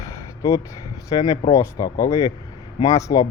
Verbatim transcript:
тут все непросто. Коли масло